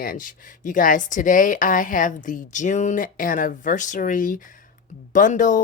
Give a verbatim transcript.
You guys, today I have the June anniversary bundle